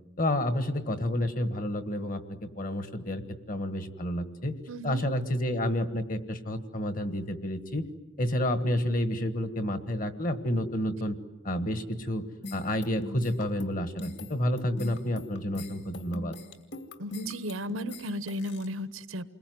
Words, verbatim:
তো আ আপনার সাথে কথা বলে আসলে ভালো লাগলো এবং আপনাকে পরামর্শ দেওয়ার ক্ষেত্রে আমার বেশ ভালো লাগছে। হু, তো হু। আশা রাখছি যে আমি আপনাকে একটা সহজ সমাধান দিতে পেরেছি। এছাড়াও আপনি আসলে এই বিষয়গুলোকে মাথায় রাখলে আপনি নতুন, নতুন আ বেশ কিছু আ আইডিয়া খুঁজে পাবেন বলে আশা রাখছি। তো ভালো থাকবেন আপনি। আপনার জন্য অসংখ্য ধন্যবাদ। জি, আমারও কেন জানি না মনে হচ্ছে যে আপ